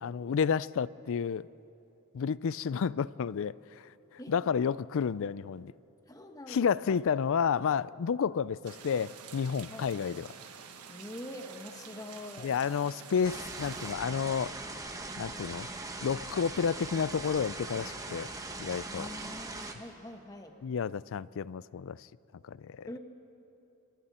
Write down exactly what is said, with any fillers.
あの、売れ出したっていうブリティッシュバンドなので、だからよく来るんだよ、日本に。火がついたのは、まあ、母国は別として、日本、海外では。ええ、面白い。で、あの、スペース、なんていうの、あの、なんていうの、ロックオペラ的なところへ行けたらしくて、意外と。はいはいはい。We Are the Championもそうだし、なんかね。